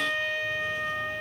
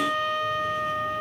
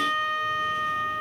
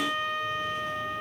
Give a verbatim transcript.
(no speech)